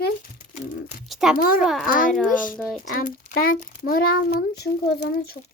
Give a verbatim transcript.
Kitap mor almış. Ben mor almadım çünkü o zaman çok